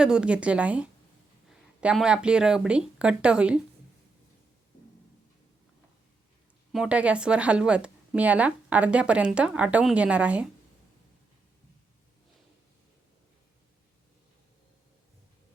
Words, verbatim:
दूध घेतलेलं आहे, त्यामुळे आपली रबडी घट्ट होईल. मोठ्या गॅसवर हलवत मी याला अर्ध्यापर्यंत आटवून घेणार आहे.